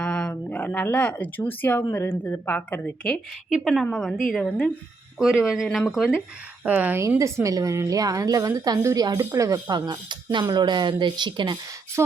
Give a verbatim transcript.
நல்லா ஜூஸியாகவும் இருந்தது பார்க்குறதுக்கே. இப்போ நம்ம வந்து இதை வந்து ஒரு வந்து நமக்கு வந்து இந்த ஸ்மெல் வேணும் இல்லையா, அதில் வந்து தந்தூரி அடுப்பில் வைப்பாங்க நம்மளோட அந்த சிக்கனை. ஸோ